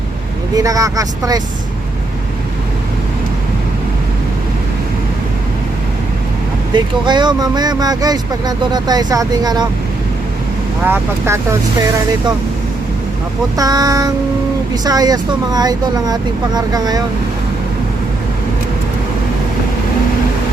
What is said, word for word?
Hindi nakaka-stress. Update ko kayo mamaya mga guys pag nandun na tayo sa ating ano uh, pagtatransfera nito. Papuntang Visayas to mga idol ang ating pangarga ngayon.